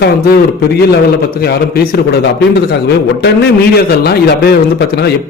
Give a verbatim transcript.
வந்து ஒரு பெரிய லெவலில் பார்த்திங்கன்னா யாரும் பேசிடக்கூடாது அப்படின்றதுக்காகவே உடனே மீடியாக்கள்லாம் இது அப்படியே வந்து பார்த்தீங்கன்னா